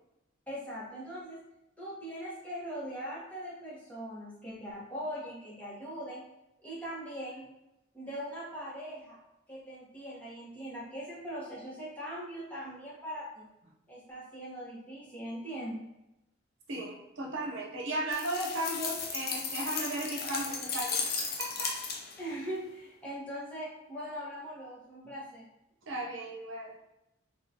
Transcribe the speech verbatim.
Exacto, entonces tú tienes que rodearte de personas que te apoyen, que te ayuden y también de una pareja que te entienda y entienda que ese proceso, ese cambio también para ti está siendo difícil, ¿entiendes? Sí, totalmente. Y hablando de cambios, eh, déjame ver mi cambio de salud. Entonces, bueno, hablamos luego, fue un placer. Está bien, igual.